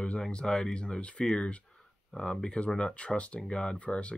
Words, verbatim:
those anxieties and those fears um, because we're not trusting God for our success.